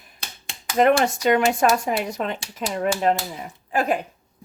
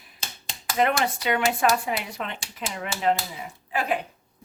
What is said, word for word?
Because I don't want to stir my sauce and I just want it to kind of run down in there. Okay.